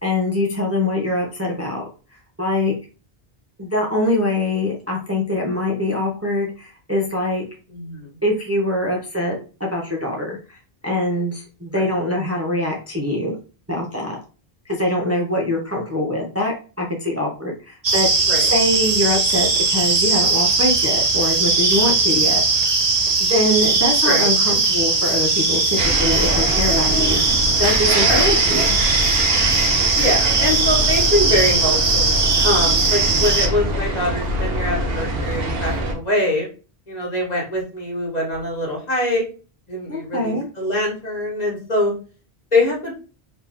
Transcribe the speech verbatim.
and you tell them what you're upset about. Like, the only way I think that it might be awkward is like mm-hmm. if you were upset about your daughter and they don't know how to react to you about that because they don't know what you're comfortable with. That I could see awkward. But right. say you're upset because you haven't lost weight yet or as much as you want to yet, then that's not right. uncomfortable for other people typically if they care about you. That's just encourage you. Yeah, and so they've been very helpful. Um, like when it was my daughter's ten year anniversary passing away, you know, they went with me. We went on a little hike and we okay. released the lantern, and so they have been